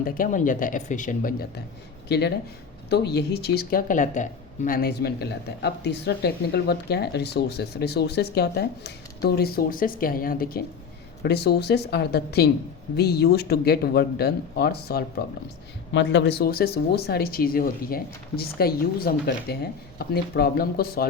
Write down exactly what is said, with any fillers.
क्या बन जाता है, एफिशिएंट बन जाता है। क्लियर है, तो यही चीज़ क्या कहलाता है, मैनेजमेंट कहलाता है। अब तीसरा टेक्निकल वर्ड क्या है, रिसोर्सेस। रिसोर्सेस क्या होता है, तो रिसोर्सेस क्या है, यहाँ देखिए, resources are the thing we use to get work done और सॉल्व प्रॉब्लम्स। मतलब रिसोर्सेस वो सारी चीज़ें होती हैं जिसका यूज़ हम करते हैं अपने प्रॉब्लम को सॉल्व